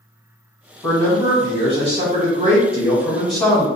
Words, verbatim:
For a number of years I suffered a great deal from insomnia.